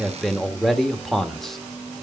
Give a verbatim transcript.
have been already upon us.